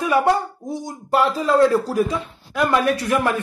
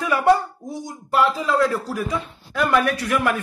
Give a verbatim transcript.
là-bas ou partout là où il y a des coups d'État, un Malien qui vient manifester.